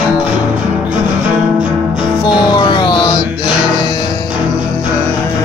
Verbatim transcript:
for